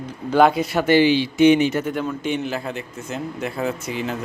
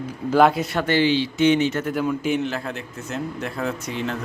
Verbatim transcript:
ব্ল্যাকের সাথে ওই টেন, এটাতে যেমন টেন লেখা দেখতেছেন, দেখা যাচ্ছে কিনা